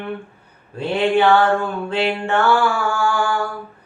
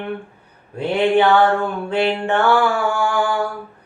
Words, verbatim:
வேறு யாரும் வேண்டாம்,